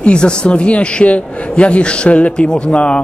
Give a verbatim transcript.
i zastanowienia się, jak jeszcze lepiej można